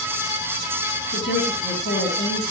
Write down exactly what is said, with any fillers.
Kitchens require any